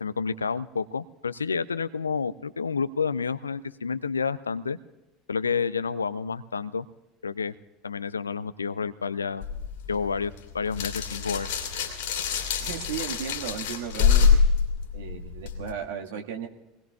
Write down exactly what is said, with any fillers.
se me complicaba un poco, pero sí llegué a tener como, creo que un grupo de amigos con el que sí me entendía bastante, solo que ya no jugamos más tanto, creo que también ese es uno de los motivos por el cual ya llevo varios, varios meses sin jugar. Sí, entiendo, entiendo realmente. Eh, después a, a eso hay que añadir